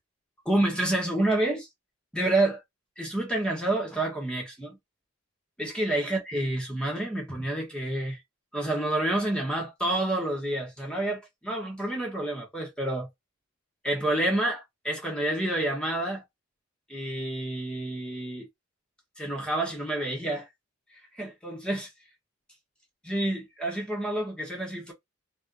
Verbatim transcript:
¿Cómo me estresa eso? Una vez, de verdad, estuve tan cansado, estaba con mi ex, ¿no? Es que la hija de su madre me ponía de que, o sea, nos dormíamos en llamada todos los días. O sea, no había, no, por mí no hay problema, pues, pero el problema es cuando ya es videollamada y se enojaba si no me veía. Entonces, sí, así por más loco que suene, así fue.